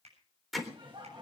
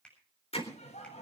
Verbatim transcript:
(no speech)